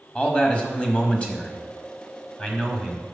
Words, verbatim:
All that is only momentary. I know him.